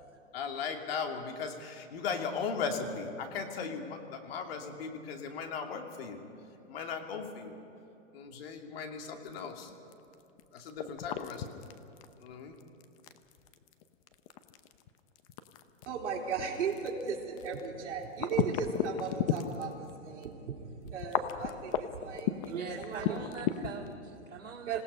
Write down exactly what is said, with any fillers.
I like that one because you got your own recipe. I can't tell you my, my recipe because it might not work for you. It might not go for you. You know what I'm saying? You might need something else. That's a different type of recipe. You know what I mean? Oh my God, he put this in every chat. You need to just come up and talk about this thing because I think it's like, yeah, come on, coach. Come on.